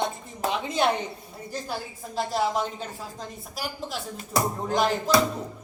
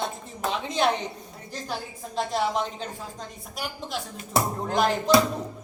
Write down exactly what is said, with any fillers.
ती मागणी आहे आणि ज्येष्ठ नागरिक संघाच्या मागणीकडे शासनाने सकारात्मक असे दृष्टिकोन ठेवलेला आहे. परंतु